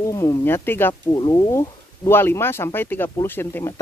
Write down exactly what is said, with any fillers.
umumnya tiga puluh, dua puluh lima sampai tiga puluh sentimeter.